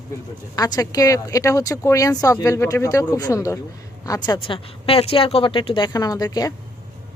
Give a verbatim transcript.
আচ্ছা, এটা হচ্ছে কোরিয়ান সফট ভেলভেটের ভিতরে, খুব সুন্দর। আচ্ছা আচ্ছা ভাইয়া চেয়ার কভারটা একটু দেখান আমাদেরকে।